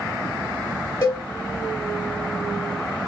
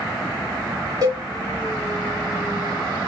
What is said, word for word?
(no speech)